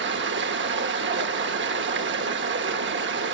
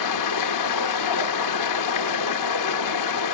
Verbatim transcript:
(no speech)